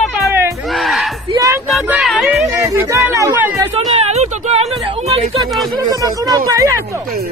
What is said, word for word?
Siéntate ahí y dale la vuelta. Eso no es adulto, tú eres un helicóptero, eso no se me ocurre un payaso.